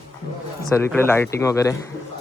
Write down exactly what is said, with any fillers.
सर्वीकडे लाइटिंग वगैरे